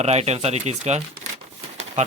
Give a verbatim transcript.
right answer है किसका